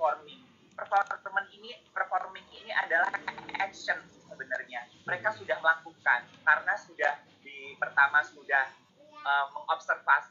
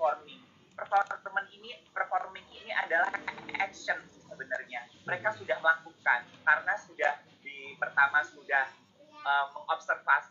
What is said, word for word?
performing. Performing ini, performing ini adalah action sebenarnya. Mereka sudah melakukan karena sudah di pertama sudah uh, mengobservasi